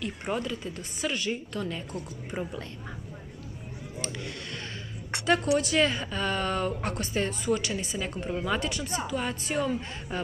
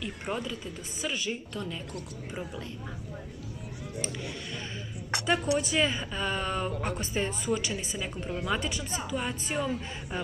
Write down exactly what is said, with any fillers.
i prodrete do srži do nekog problema. Također, ako ste suočeni sa nekom problematičnom situacijom,